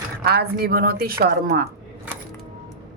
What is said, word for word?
आज मी बनवते शॉर्मा.